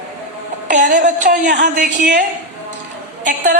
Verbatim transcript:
प्यारे बच्चों, यहाँ देखिए, एक तरफ